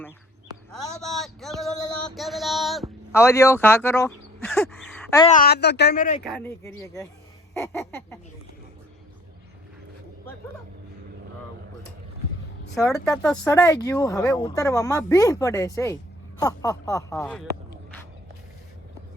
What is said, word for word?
આવા દો ઘા કરો. એ આ તો કેમેરો ઘા નહીં કરીએ કે સડતા તો સડાઈ ગયું, હવે ઉતરવામાં ભી પડે છે.